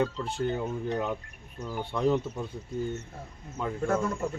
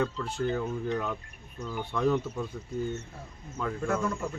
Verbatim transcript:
ಏರ್ಪಡಿಸಿ ಅವನಿಗೆ ಸಾಯುವಂಥ ಪರಿಸ್ಥಿತಿ ಮಾಡಿದ್ರು.